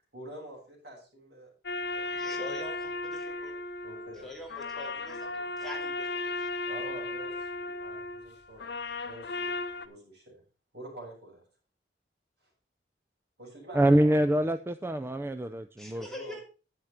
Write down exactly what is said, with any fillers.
گروه مافیا تصمیم به شایان خودشو گفت شایان با چاقو بزن تو تنی به خودت. روز میشه برو پایین خودت. امین عدالت بفرما. امین عدالت جون برو.